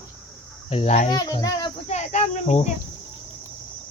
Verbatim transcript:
like